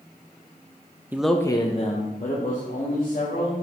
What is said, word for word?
He located them, but it was only several